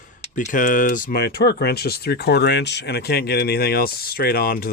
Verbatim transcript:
because my torque wrench is three quarter inch and I can't get anything else straight on to